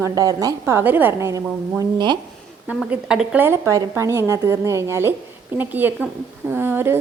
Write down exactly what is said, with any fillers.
ഉണ്ടായിരുന്നേ. അപ്പോൾ അവർ വരുന്നതിന് മുന്നേ നമുക്ക് അടുക്കളയിലെ പണി അങ്ങ് തീർന്നു കഴിഞ്ഞാൽ പിന്നെ കിയക്കും ഒരു